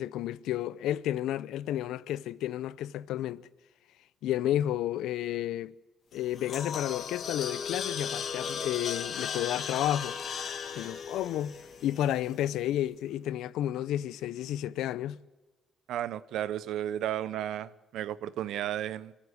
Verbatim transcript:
se convirtió, él, tiene una, él tenía una orquesta y tiene una orquesta actualmente. Y él me dijo, eh, eh, véngase para la orquesta, le doy clases y aparte eh, le puedo dar trabajo. Y yo, ¿cómo? Y por ahí empecé y, y tenía como unos dieciséis, diecisiete años. Ah, no, claro, eso era una mega oportunidad en,